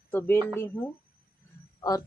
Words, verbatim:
तो बेल ली हूँ और